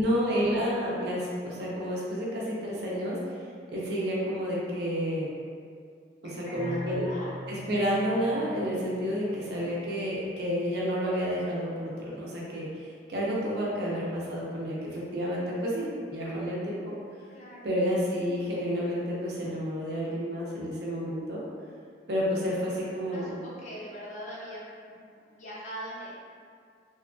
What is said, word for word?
No, él, ah, ya des o sea, como después de casi tres años, él seguía como de que, o sea, como que Esperándola. esperándola, en el sentido de que sabía que que ella no lo había dejado por otro, ¿no? O sea, que que algo tuvo que haber pasado con él, que efectivamente, pues sí, viajó en el tiempo, pero ella sí genuinamente, pues, se enamoró de alguien más en ese momento, pero, pues, él fue así Nunca como supo que en verdad habían viajado en el